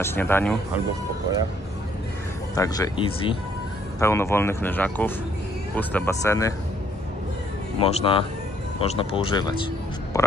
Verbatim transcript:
Na śniadaniu albo w pokojach. Także easy. Pełno wolnych leżaków, puste baseny. Można, można poużywać.